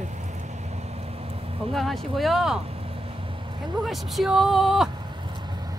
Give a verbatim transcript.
건강하시고요. 행복하십시오.